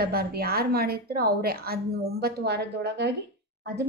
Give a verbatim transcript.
ಬಾರ್ದು ಯಾರು ಮಾಡಿರ್ತಾರೋ ಅವರೇ ಅದನ್ನ ಒಂಬತ್ತು ವಾರದೊಳಗಾಗಿ ಅದನ್ನ